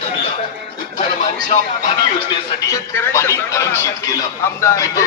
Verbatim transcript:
धर्मांच्या पाणी योजनेसाठी पाणी आरक्षित केलं.